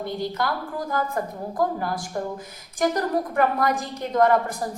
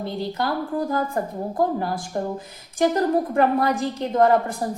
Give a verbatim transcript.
मेरे काम क्रोध आदि शत्रुओं को नाश करो। चतुर्मुख ब्रह्मा जी के द्वारा प्रशंसित